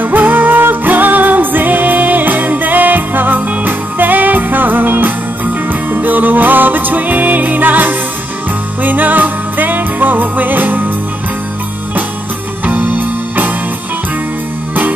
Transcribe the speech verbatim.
The world comes in, they come, they come to build a wall between us. We know they won't win.